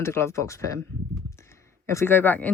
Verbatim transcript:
and a glove box pin. If we go back in